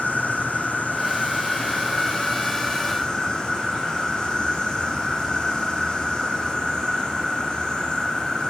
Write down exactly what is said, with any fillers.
(no speech)